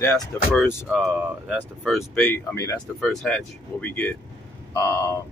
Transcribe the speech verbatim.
That's the first. Uh, that's the first bait. I mean, that's the first hatch what we get. Um,